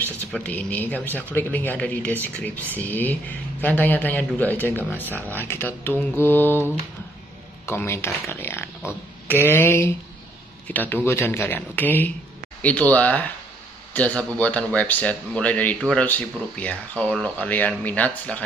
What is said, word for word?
seperti ini, kalian bisa klik link yang ada di deskripsi. Kalian tanya-tanya dulu aja, nggak masalah. Kita tunggu komentar kalian. Oke, kita tunggu dan kalian. Oke, itulah jasa pembuatan website mulai dari dua ratus ribu rupiah. Kalau kalian minat silahkan